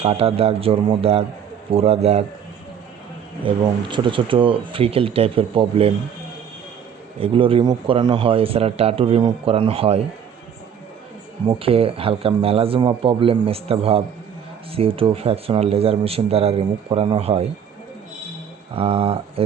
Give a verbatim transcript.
কাটা দাগ, জন্ম দাগ, পোড়া দাগ এবং ছোট ছোট ফ্রিকেল টাইপের প্রবলেম এগুলো রিমুভ করানো হয়। এছাড়া টাটু রিমুভ করানো হয়। মুখে হালকা মেলাজোমা প্রবলেম, মেস্তা ভাব সিউটো ফ্র্যাকশনাল লেজার মেশিন দ্বারা রিমুভ করানো হয়।